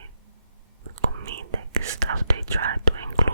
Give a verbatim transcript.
comedic stuff they try to include.